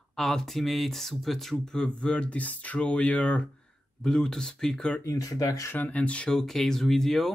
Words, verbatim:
Ultimate Super Trooper World Destroyer Bluetooth speaker introduction and showcase video.